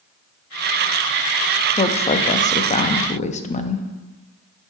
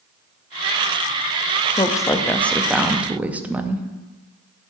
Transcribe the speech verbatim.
Folks like us are bound to waste money.